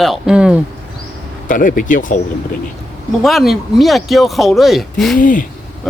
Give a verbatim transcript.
แล้วอืมก็เลยไปเกี่ยวเขาจังบ่ได้นี่เมื่อวานนี่เมียเกี่ยวเขาเลยที่เอ